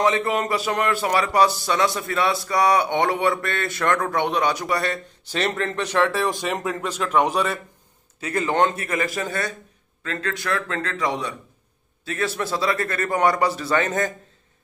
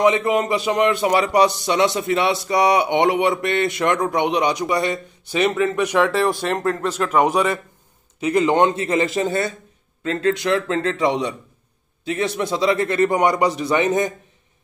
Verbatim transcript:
वालेकुम कस्टमर्स, हमारे पास सना सफीनास का ऑल ओवर पे शर्ट और ट्राउजर आ चुका है। सेम प्रिंट पे शर्ट है और सेम प्रिंट पे इसका ट्राउजर है। ठीक है, लॉन की कलेक्शन है, प्रिंटेड शर्ट प्रिंटेड ट्राउजर। ठीक है, इसमें सत्रह के करीब हमारे पास डिजाइन है।